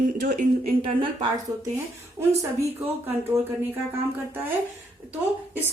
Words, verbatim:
जो internal parts होते हैं उन सभी को कंट्रोल करने का काम करता है। तो इस